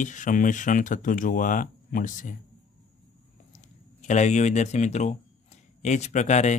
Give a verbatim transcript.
સંમિશ્રણ થતું જોવા મળશે। ખ્યાલ આવી ગયો વિદ્યાર્થી મિત્રો। એ જ પ્રકારે